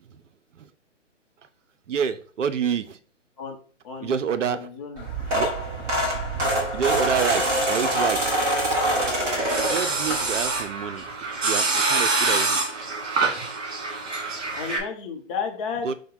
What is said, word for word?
Yeah, what do you eat? On You on just order, on Zone. you just order rice or eat rice. You just need to have some money. It's the, the kind of food I eat. And imagine that that But